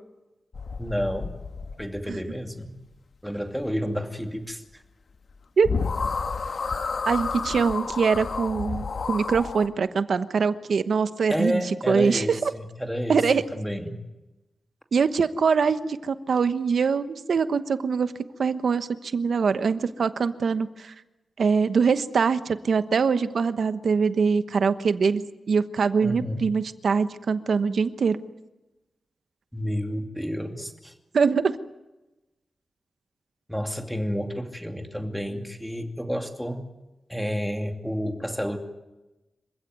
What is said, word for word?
Não, foi D V D mesmo. Lembro até hoje, um da Philips. A gente tinha um que era com, com microfone pra cantar no karaokê. Nossa, era É, ridículo, era gente. esse, era Era esse esse. também. E eu tinha coragem de cantar. Hoje em dia, eu não sei o que aconteceu comigo. Eu fiquei com vergonha, eu sou tímida agora. Antes eu ficava cantando é, do Restart. Eu tenho até hoje guardado o D V D karaokê deles. E eu ficava eu e minha Uhum. prima de tarde cantando o dia inteiro. Meu Deus. Nossa, tem um outro filme também que eu gosto. É o Castelo.